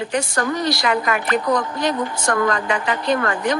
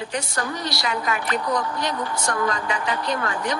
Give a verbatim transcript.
सम विशाल काठे को अपने गुप्त संवाददाता के माध्यम